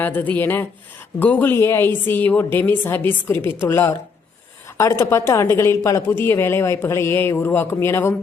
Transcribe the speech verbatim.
அதது என Google AI CEO டெமிஸ் Hafiz குறிப்பிட்டுள்ளார். அடுத்த பத்து ஆண்டுகளில் பல புதிய வேலைவாய்ப்புகளை ஏஐ உருவாக்கும் எனவும்